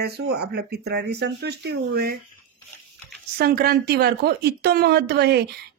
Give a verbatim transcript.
શું आपल्या पित्रारी संतुष्टी हुए. संक्रांतीवार को इतकं महत्व आहे